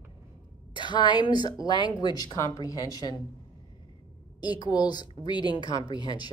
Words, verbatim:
times language comprehension equals reading comprehension.